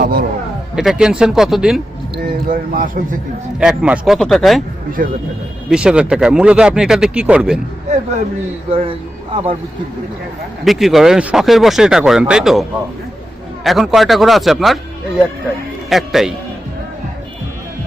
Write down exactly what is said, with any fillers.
এটা কিনছেন কতদিন? এক মাস। কত টাকায়? বিশ হাজার টাকায়। মূলত আপনি এটাতে কি করবেন? বিক্রি করবেন, শখের বসে এটা করেন, তাই তো? এখন কয়টা করে আছে আপনার? একটাই।